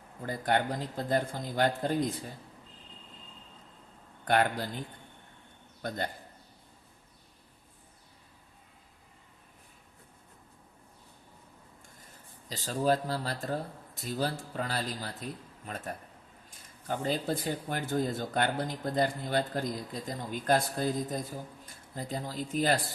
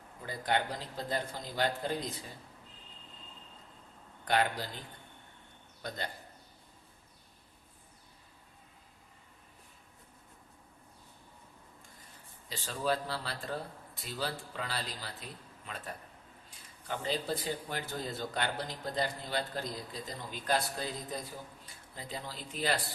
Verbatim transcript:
આપણે કાર્બનિક પદાર્થોની વાત કરવી છે. કાર્બનિક પદાર્થ એ શરૂઆતમાં માત્ર જીવંત પ્રણાલીમાંથી મળતા. આપણે એક પછી એક પોઈન્ટ જોઈએ. જો કાર્બનિક પદાર્થની વાત કરીએ કે તેનો વિકાસ કઈ રીતે થયો અને તેનો ઇતિહાસ